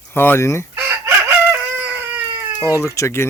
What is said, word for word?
halini oldukça geniş.